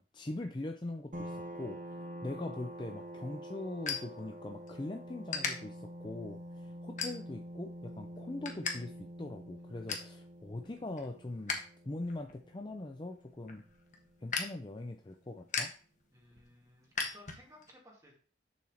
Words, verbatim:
집을 빌려주는 곳도 있었고, 내가 볼 때 막 경주도 보니까 막 글램핑장도 있었고 호텔도 있고 약간 콘도도 빌릴 수 있더라고. 그래서 어디가 좀 부모님한테 편하면서 조금 괜찮은 여행이 될 것 같아? 음, 우선 생각해봤을